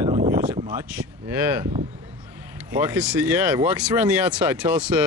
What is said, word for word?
I don't use it much. Yeah. Walk us, yeah, walk us around the outside. Tell us. Uh,